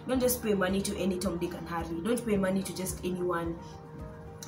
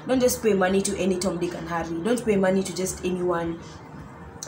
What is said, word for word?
Don't just pay money to any Tom, Dick and Harry. Don't pay money to just anyone.